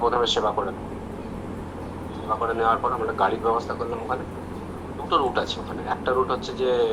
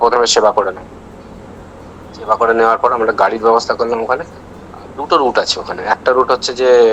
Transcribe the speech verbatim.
প্রথমে সেবা করে নেব। সেবা করে নেওয়ার পর আমরা গাড়ির ব্যবস্থা করলাম। ওখানে দুটো রুট আছে ওখানে। একটা রুট হচ্ছে যে